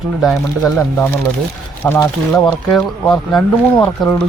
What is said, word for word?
നാട്ടിൽ ഡയമണ്ട് കല്ല് എന്താണെന്നുള്ളത് ആ നാട്ടിലുള്ള വർക്കർ വർക്ക് രണ്ട് മൂന്ന് വർക്കറോട്